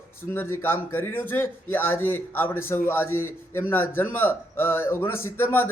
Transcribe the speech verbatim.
સુંદર જે કામ કરી રહ્યો છે એ આજે આપણે સૌ આજે એમના જન્મ ઓગણસિત્તેરમાં